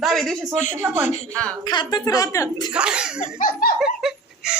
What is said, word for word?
दहाव्या दिवशी सोडतात ना पण खातच राहतात.